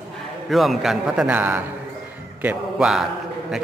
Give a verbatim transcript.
ร่วมกันพัฒนาเก็บกวาด